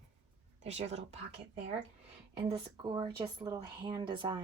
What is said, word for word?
There's your little pocket there. And this gorgeous little hand design.